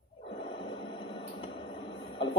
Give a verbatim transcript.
(no speech)